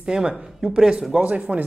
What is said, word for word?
sistema e o preço, igual os iPhones